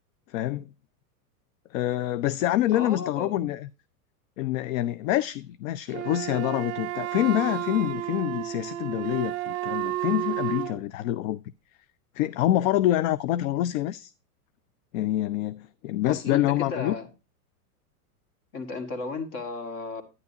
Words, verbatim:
فاهم؟ آآ بس أنا اللي أنا مستغربه آه. إن إن يعني ماشي، ماشي روسيا ضربت وبتاع، فين بقى فين فين السياسات الدولية في الكلام ده؟ فين فين أمريكا والاتحاد الأوروبي؟ في هم فرضوا يعني عقوبات على روسيا بس؟ يعني يعني يعني بس أصل ده اللي أنت هم عملوه؟ كده، أنت أنت لو أنت